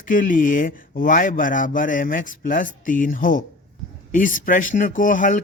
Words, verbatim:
के लिए y बराबर एम एक्स प्लस तीन हो। इस प्रश्न को हल